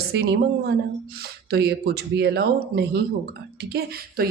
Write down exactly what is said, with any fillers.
से नहीं मंगवाना, तो ये कुछ भी अलाउ नहीं होगा, ठीक है। तो